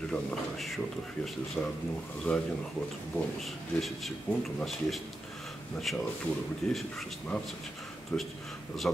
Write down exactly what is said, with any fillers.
зеленых расчетов, если за, одну, за один ход бонус десять секунд, у нас есть начало тура в десять, в шестнадцать, то есть за